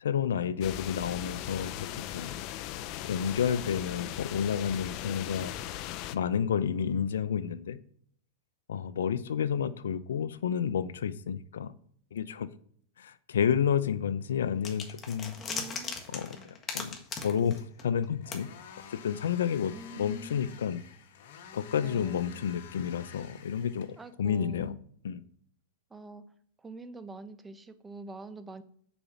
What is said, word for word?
새로운 아이디어들이 나오면서 이제 연결되는 뭐 올라가는 경우가 많은 걸 이미 인지하고 있는데 어 머릿속에서만 돌고 손은 멈춰 있으니까 이게 좀 게을러진 건지 아니면 조금 어 약간 버릇하는 건지 어쨌든 상상이 멈 멈추니깐 저까지 좀 멈춘 느낌이라서 이런 게 좀 어 고민이네요. 아이고. 음. 아 고민도 많이 되시고 마음도 많이